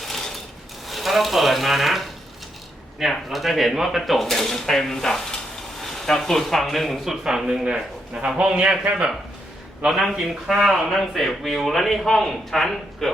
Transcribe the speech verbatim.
ถ้าเราเปิดมานะเนี่ยเราจะเห็นว่ากระจกเนี่ยมันเต็มจากจากสุดฝั่งหนึ่งถึงสุดฝั่งหนึ่งเลยนะครับห้องเนี้ยแค่แบบเรานั่งกินข้าวนั่งเสพวิวแล้วนี่ห้องชั้นเกือบ